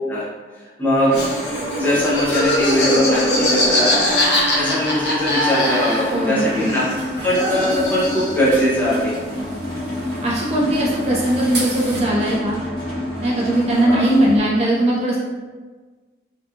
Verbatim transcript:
मग जर समोरच्याने ती व्हिडिओ नक्की बघावा, अशा गोष्टीचा विचार करावा लागतो. त्यासाठी नापटणं पण खूप गरजेचं आहे. अशी कोणतीही असा प्रसंग तुमच्यासोबत झालाय का? नाही का तुम्ही त्यांना नाही म्हणला आणि त्याला तुम्हाला थोडंसं